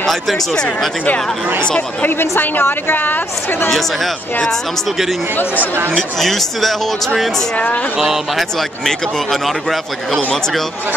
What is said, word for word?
I think so too. I think they're yeah. loving it. It's all about that. Have you been signing autographs for them? Yes, I have. Yeah. It's, I'm still getting used to that whole experience. Yeah. Um, I had to like make up a, an autograph like a couple of months ago.